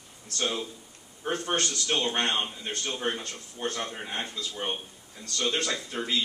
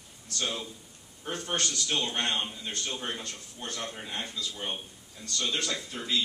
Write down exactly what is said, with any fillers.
And so Earth First is still around, and there's still very much a force out there in the activist world. And so there's like thirty